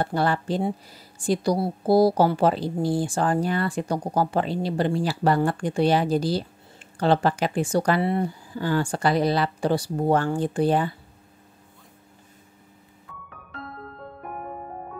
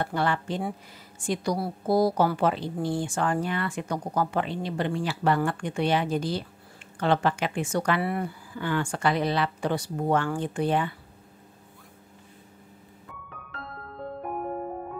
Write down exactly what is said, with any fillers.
ngelapin si tungku kompor ini, soalnya si tungku kompor ini berminyak banget gitu ya. Jadi kalau pakai tisu kan eh, sekali lap terus buang gitu ya.